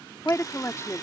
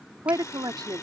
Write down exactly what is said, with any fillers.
Quite a collection of